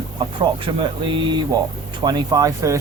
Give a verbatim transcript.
approximately, what, twenty-five, thirty